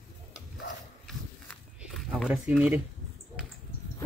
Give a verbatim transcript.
Agora sí, mire.